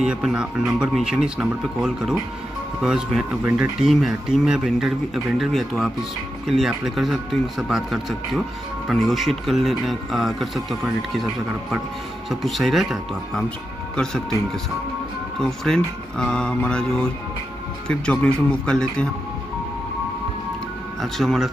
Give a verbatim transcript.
यहाँ पे number mention है, इस नंबर पे कॉल करो। बिकॉज वेंडर टीम है, टीम में वेंडर भी वेंडर भी है, तो आप इसके लिए अप्लाई कर सकते हो, इनसे बात कर सकते हो, अपना नेगोशिएट कर ले कर सकते हो अपना रेट के हिसाब से। अगर आप सब कुछ सही रहता है तो आप काम कर सकते हो इनके साथ। तो फ्रेंड हमारा जो फिफ्थ जॉब न्यूज़ में मूव कर लेते हैं। आज हमारा